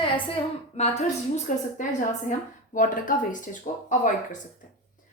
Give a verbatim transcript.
ऐसे हम methods use कर सकते हैं जहाँ से हम वाटर का वेस्टेज को अवॉइड कर सकते हैं।